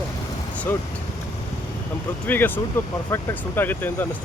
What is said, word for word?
Suit ನಮ್ಮ ಪೃಥ್ವಿಗೆ suit ಪರ್ಫೆಕ್ಟಾಗಿ suit ಆಗುತ್ತೆ ಅಂತ ಅನ್ನಿಸ್ತು.